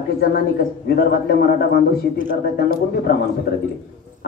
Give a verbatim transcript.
बाकीच्यांना निकष विदर्भातल्या मराठा बांधव शेती करतात त्यांना कोणते प्रमाणपत्र दिले?